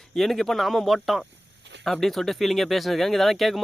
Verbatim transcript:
எனக்கு இப்போ நாம போட்டோம் அப்படின்னு சொல்லிட்டு ஃபீலிங்கே பேசினிருக்காங்க. இதெல்லாம் கேட்கும்